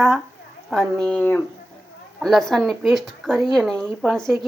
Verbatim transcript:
અને લસણની પેસ્ટ કરી અને એ પણ શેકી